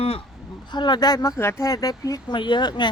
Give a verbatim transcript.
เพราะเราได้มะเขือเทศได้พริกมาเยอะไง